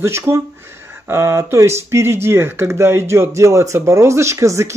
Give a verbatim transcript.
То есть впереди, когда идет, делается бороздочка, закидывается